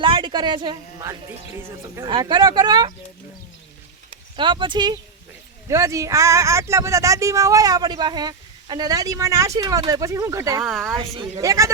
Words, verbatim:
લાડ કરે છે આ કરો કરો તો પછી જોજી આ આટલા બધા દાદીમાં હોય આપણી પાસે અને દાદીમાના આશીર્વાદ હોય પછી શું ઘટે એકાદ